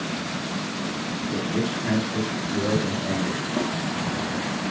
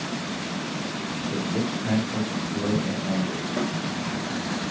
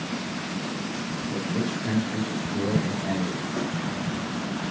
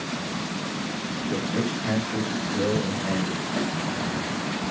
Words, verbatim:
The fish entered the field in anger.